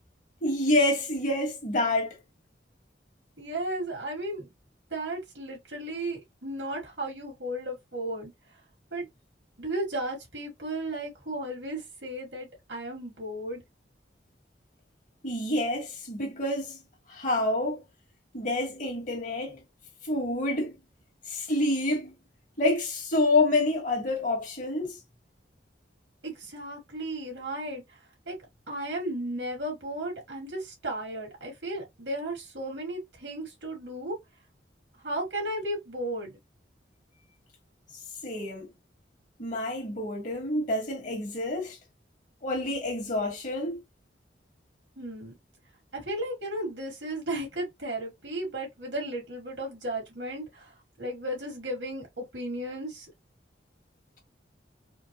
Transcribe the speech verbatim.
Yes, yes, that. Yes, I mean, that's literally not how you hold a phone. But do you judge people like who always say that I am bored? Yes, because how? There's internet, food, sleep, like so many other options. Exactly, right. Like, I am never bored, I'm just tired. I feel there are so many things to do. How can I be bored? Same. My boredom doesn't exist, only exhaustion. Hmm. I feel like, you know, this is like a therapy, but with a little bit of judgment. Like, we're just giving opinions.